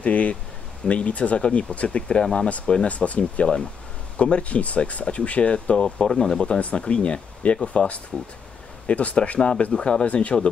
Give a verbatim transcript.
ty nejvíce základní pocity, které máme spojené s vlastním tělem. Komerční sex, ať už je to porno nebo tanec na klíně, je jako fast food. Je to strašná bezduchá věc něčeho